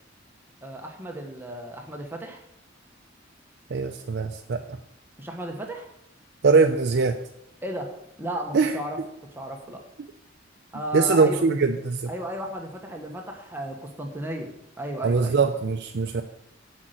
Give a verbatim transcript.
آه، احمد ال- احمد الفاتح. ايوه الثلاث لا. مش احمد الفاتح. طارق بن زياد. ايه ده؟ لا ما كنتش اعرف، ما كنتش اعرفه، لا. لسه آه ده ايوه. مشهور جدا لسه. ايوه ايوه احمد الفاتح اللي فتح آه، قسطنطينيه. ايوه آه، ايوه ايوه. بالظبط مش مش